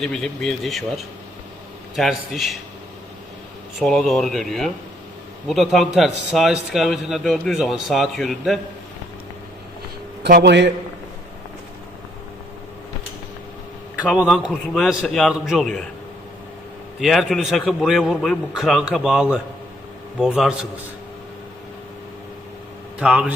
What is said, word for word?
Ne bileyim bir diş var. Ters diş. Sola doğru dönüyor. Bu da tam tersi. Sağ istikametine döndüğü zaman saat yönünde kamayı kamadan kurtulmaya yardımcı oluyor. Diğer türlü sakın buraya vurmayın. Bu kranka bağlı. Bozarsınız. Tamir